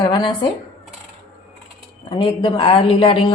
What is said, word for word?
કરવાના છે અને એકદમ આ લીલા રીંગણ